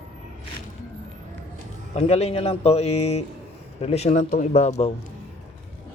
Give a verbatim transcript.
Tanggalin nyo lang to, i-release nyo lang tong ibabaw.